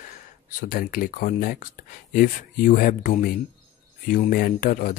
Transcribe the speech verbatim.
So then click on next. If you have domain, you may enter other